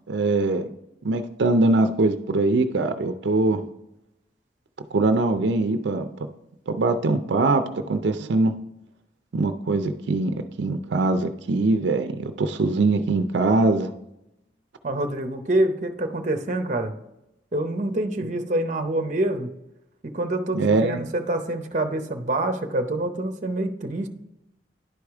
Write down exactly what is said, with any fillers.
Como é que tá andando as coisas por aí, cara? Eu tô procurando alguém aí pra, pra, pra bater um papo. Tá acontecendo uma coisa aqui, aqui em casa, aqui, velho. Eu tô sozinho aqui em casa. Ó, Rodrigo, o que, o que que tá acontecendo, cara? Eu não tenho te visto aí na rua mesmo. E quando eu tô te vendo, É, você tá sempre de cabeça baixa, cara. Tô notando você meio triste.